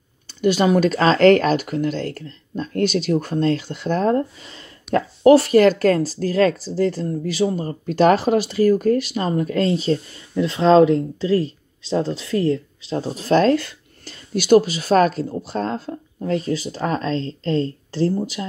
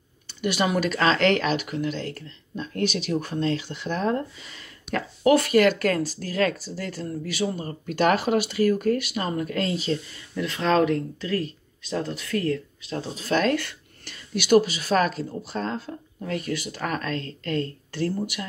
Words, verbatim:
Dus dan moet ik A E uit kunnen rekenen. Nou, hier zit die hoek van negentig graden. Ja, of je herkent direct dat dit een bijzondere Pythagoras driehoek is. Namelijk eentje met een verhouding drie staat tot vier, staat tot vijf. Die stoppen ze vaak in opgaven. Dan weet je dus dat A E drie moet zijn.